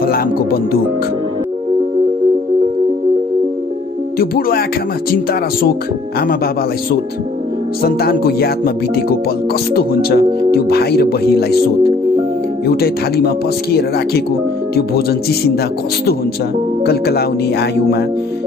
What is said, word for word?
फलामको बन्दुक। त्यो बुढो आँखामा चिन्ता र शोक। आमा बाबालाई सोध, सन्तानको यादमा बितेको पल कस्तो हुन्छ त्यो भाइ र बहिनीलाई सोध। एउटै थालीमा पस्किएर राखेको त्यो भोजन चिसिन्दा कस्तो हुन्छ कलकलाउने आयुमा